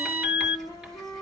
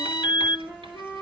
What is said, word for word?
(no speech)